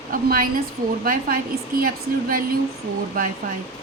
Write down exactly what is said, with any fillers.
अब minus four by five, इसकी absolute value four by five,